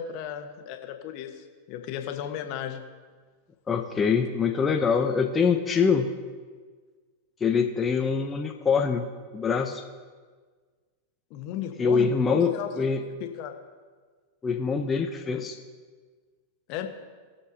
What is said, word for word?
pra, era por isso. Eu queria fazer uma homenagem. Ok, muito legal. Eu tenho um tio que ele tem um unicórnio no braço. Um unicórnio? E o irmão, o, o irmão dele que fez. É?